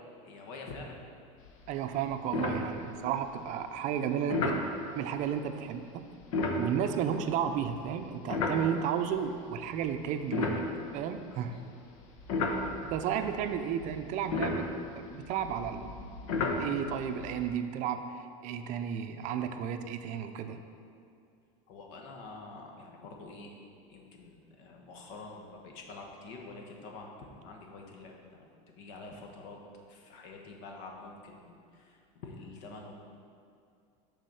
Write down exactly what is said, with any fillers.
هي هوايه فعلا. ايوه فاهمك والله، يعني صراحه بتبقى حاجه جميله ان انت من الحاجه اللي انت بتحبها، والناس ما لهمش دعوه بيها، فاهم؟ انت بتعمل اللي انت عاوزه والحاجه اللي كيف دماغك، فاهم؟ انت صحيح بتعمل ايه تاني؟ بتلعب لعبه؟ بتلعب على ال... ايه طيب الايام دي بتلعب ايه تاني؟ عندك هوايات ايه تاني وكده؟ هو بقى انا يعني برضو ايه، يمكن آه، مؤخرا ما بقيتش بلعب كتير، ولكن طبعا كان عندي هوايه اللعب. انا كنت بيجي عليا فترات في حياتي بلعب ممكن بالثمان